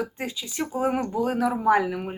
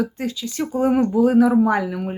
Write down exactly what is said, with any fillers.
тих часів, коли ми були нормальними